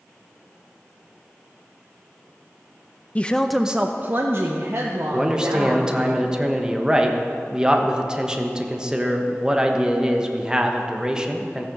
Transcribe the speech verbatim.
He felt himself plunging To headlong understand down. time and eternity aright, we ought with attention to consider what idea it is we have of duration and